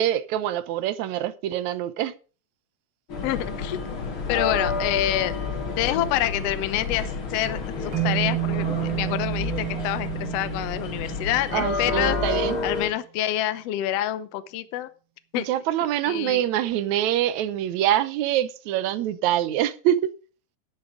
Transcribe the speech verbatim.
Eh, como la pobreza me respira en la nuca. Pero bueno, eh, te dejo para que termines de hacer tus tareas, porque me acuerdo que me dijiste que estabas estresada con la universidad. Oh, Espero sí, al menos te hayas liberado un poquito. Ya por lo menos y... me imaginé en mi viaje explorando Italia.